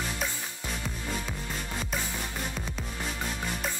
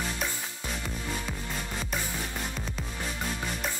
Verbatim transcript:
(no speech)